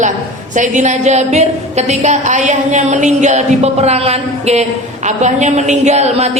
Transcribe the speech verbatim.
Sayyidina Jabir ketika ayahnya meninggal di peperangan, nggih, abahnya meninggal mati